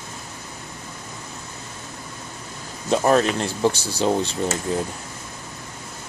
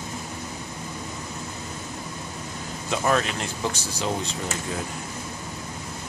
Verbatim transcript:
The art in these books is always really good.